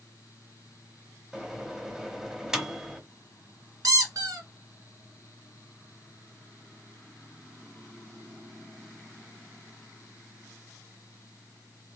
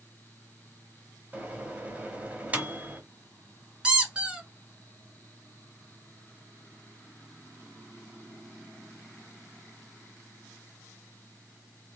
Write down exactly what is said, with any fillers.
(no speech)